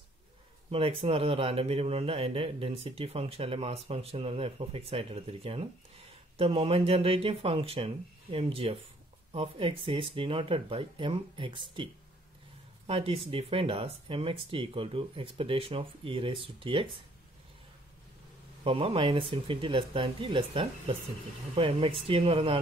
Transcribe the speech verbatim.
നമ്മൾ x എന്ന് പറയുന്ന റാൻഡം വേരിയബിൾ ഉണ്ട്, അതിന്റെ ഡെൻസിറ്റി ഫംഗ്ഷൻ അല്ലെ മാസ് ഫംഗ്ഷൻ എന്ന് പറയുന്നത് എഫ് ഓഫ് എക്സ് ആയിട്ട് എടുത്തിരിക്കുകയാണ്. The moment generating function M G F of X is denoted by M X T. That is defined as mxt equal to expectation of e raised to tx, comma minus infinity less than t less than plus infinity. അപ്പോൾ mxt എന്ന് പറയുന്ന